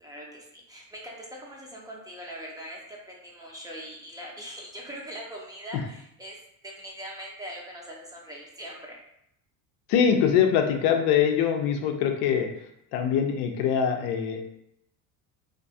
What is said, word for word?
Claro que sí. Me encantó esta conversación contigo, la verdad es que aprendí mucho y, y la, y yo creo que la comida es definitivamente algo que nos hace sonreír siempre. Sí, inclusive platicar de ello mismo creo que también, eh, crea, eh